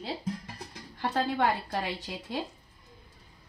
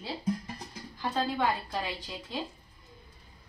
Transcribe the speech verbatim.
हाताने बारीक करायचे आहेत हे.